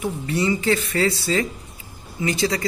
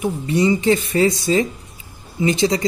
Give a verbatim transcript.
तो बीम के फेस से नीचे तक